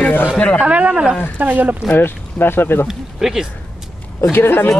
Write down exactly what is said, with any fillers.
A ver, dámelo. Dame, yo lo pongo. A ver, vas rápido. Frikis. ¿O quieres también?